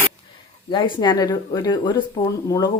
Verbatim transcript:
guys ഞാനൊരു ഒരു ഒരു സ്പൂൺ മുളക്